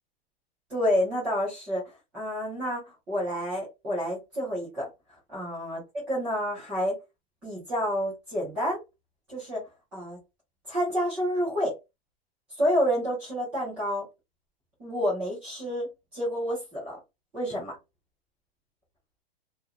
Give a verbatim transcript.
对，那倒是。嗯、那我来，我来最后一个。嗯、这个呢还比较简单，就是呃，参加生日会，所有人都吃了蛋糕，我没吃，结果我死了，为什么？